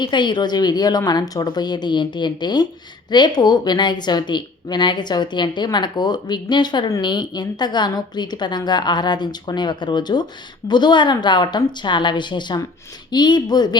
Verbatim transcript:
ఇక ఈరోజు వీడియోలో మనం చూడబోయేది ఏంటి అంటే రేపు వినాయక చవితి వినాయక చవితి అంటే మనకు విఘ్నేశ్వరుణ్ణి ఎంతగానో ప్రీతిపదంగా ఆరాధించుకునే ఒక రోజు బుధవారం రావటం చాలా విశేషం. ఈ